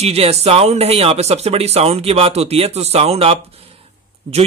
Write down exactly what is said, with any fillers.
चीजें हैं। साउंड है, यहां पे सबसे बड़ी साउंड की बात होती है। तो साउंड आप जो